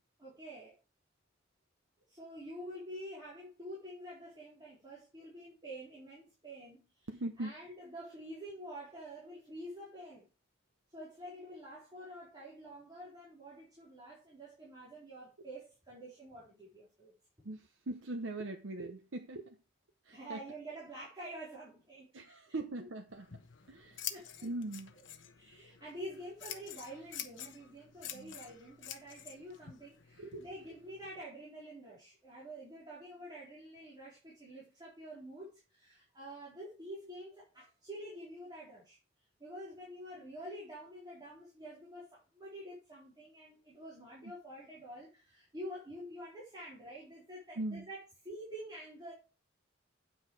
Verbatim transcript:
Okay, so you will be having two things at the same time. First, you'll be in pain, immense pain, and the freezing water will freeze the pain. So it's like it will last for a tide longer than what it should last. And just imagine your face condition, what it will be afterwards. So never let me then. You'll get a black eye or something. And these games are very violent, you know. These games are very violent. But I'll tell you something. They give me that adrenaline rush. I was, if you're talking about adrenaline rush, which lifts up your moods, uh, this, these games actually give you that rush. Because when you are really down in the dumps, just because somebody did something and it was not your fault at all, you you, you understand, right? There's that, there's that seething anger.